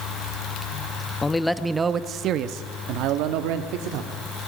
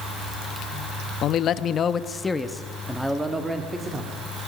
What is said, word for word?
Only let me know it's serious, and I'll run over and fix it up.